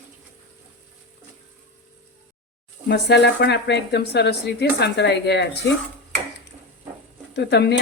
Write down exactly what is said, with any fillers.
મસાલા પણ આપણા એકદમ સરસ રીતે સંતળાઈ ગયા છે. તો તમને